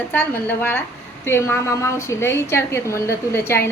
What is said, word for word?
चाल म्हणलं बाळा, तुझे मामा मावशी लय विचारतेत म्हणलं तुला चायना